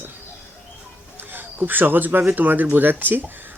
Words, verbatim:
খুব সহজভাবে তোমাদের বোঝাচ্ছি।